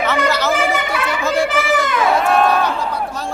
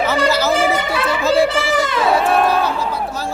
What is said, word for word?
আমরা আওয়ামী লীগকে যেভাবে পদত্যাগ করিয়েছি, আমরা